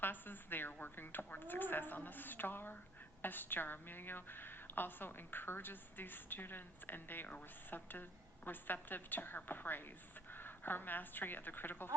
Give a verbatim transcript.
classes. They are working towards success on the STAR. S. Jaramillo also encourages these students, and they are receptive, receptive to her praise. Her mastery of the critical